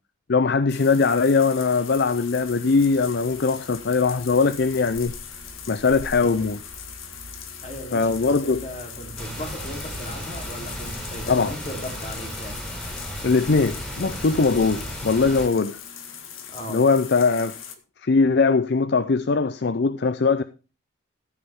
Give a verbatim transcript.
لو محدش ينادي عليا وانا بلعب اللعبة دي انا ممكن اخسر في اي لحظة، ولا كأني يعني مسألة حياة وموت. ايوه، بس فبرضه انت بتتبسط وانت بتلعبها ولا كنت كان طبعا في ضغط عليك يعني؟ الاتنين، مبسوط ومضغوط والله زي ما بقول. اللي اه. هو انت في لعب وفي متعة وفي إثارة، بس مضغوط في نفس الوقت.